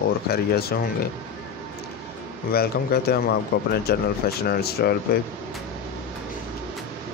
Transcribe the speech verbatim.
और खैरियत से होंगे। वेलकम कहते हैं हम आपको अपने चैनल फैशन एंड स्टाइल पे।